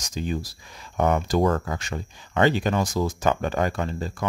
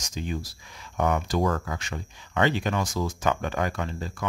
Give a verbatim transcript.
to use um, to work actually. All right, you can also tap that icon in the corner